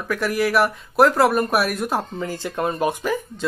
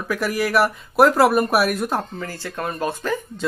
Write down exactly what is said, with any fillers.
पे करिएगा। कोई प्रॉब्लम क्वेरीज हो तो आप हमें नीचे कमेंट बॉक्स में